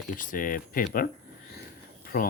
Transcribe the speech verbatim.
it's a paper from